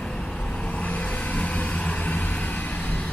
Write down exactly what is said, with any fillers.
(no speech)